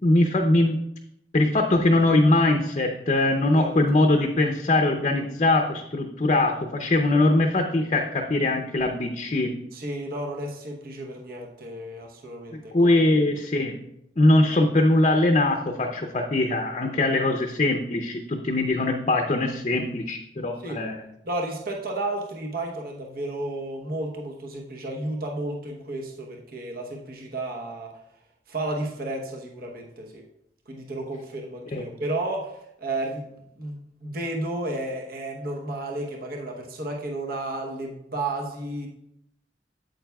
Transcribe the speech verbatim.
mi fa- mi- per il fatto che non ho il mindset, eh, non ho quel modo di pensare organizzato, strutturato, facevo un'enorme fatica a capire anche l'A B C. Sì, no, non è semplice per niente, Per assolutamente, è cui complicato. sì, non sono per nulla allenato, faccio fatica anche alle cose semplici. Tutti mi dicono che Python è semplice, però Sì, eh, no, rispetto ad altri, Python è davvero molto molto semplice, aiuta molto in questo perché la semplicità fa la differenza sicuramente, sì. Quindi te lo confermo anch'io. sì. Però eh, ri- vedo, è, è normale che magari una persona che non ha le basi